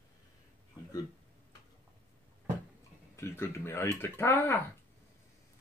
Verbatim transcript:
Sounds good. Feels good to me. I eat the car.